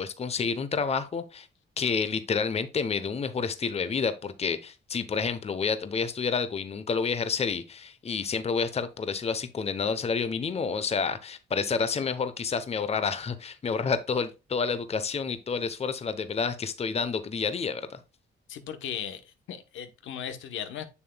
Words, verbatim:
pues conseguir un trabajo que literalmente me dé un mejor estilo de vida, porque si por ejemplo voy a, voy a estudiar algo y nunca lo voy a ejercer y, y siempre voy a estar, por decirlo así, condenado al salario mínimo, o sea, para esa gracia mejor quizás me ahorrara, me ahorrara todo, el- toda la educación y todo el esfuerzo, las desveladas que estoy dando día a día, ¿verdad? Sí, porque eh, eh, como de estudiar, ¿no?